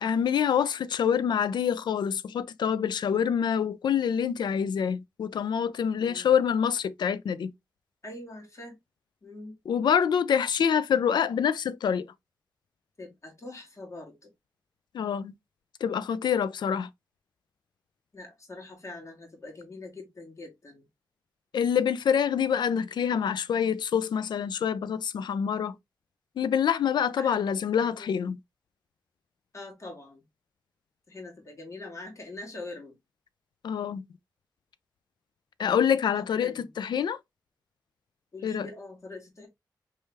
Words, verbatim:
اعمليها وصفة شاورما عادية خالص وحطي توابل شاورما وكل اللي انت عايزاه وطماطم اللي هي شاورما المصري بتاعتنا دي. أيوه عارفاه. إمم. وبرضه تحشيها في الرقاق بنفس الطريقة. تبقى تحفة برضه. اه تبقى خطيرة بصراحة. لأ بصراحة فعلًا هتبقى جميلة جدًا، جدًا. اللي بالفراخ دي بقى ناكليها مع شوية صوص مثلا شوية بطاطس محمرة. اللي باللحمة بقى طبعا لازم لها طحينة. آه طبعًا. الطحينة تبقى جميلة معاها كأنها شاورما. اه اقولك على طب طريقة حلو. الطحينة؟ ايه قولي لي رأيك؟ آه طريقة الط